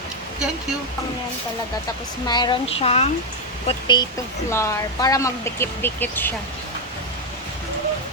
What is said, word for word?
Thank you. Yan talaga. Tapos mayroon siyang potato flour para magdikit-dikit siya.